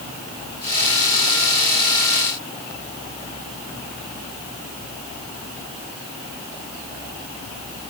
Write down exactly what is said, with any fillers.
(no speech)